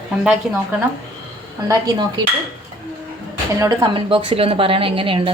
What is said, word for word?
ഉണ്ടാക്കി നോക്കണം. ഉണ്ടാക്കി നോക്കിയിട്ട് എന്നോട് കമൻറ്റ് ബോക്സിൽ ഒന്ന് പറയണം എങ്ങനെയുണ്ട്.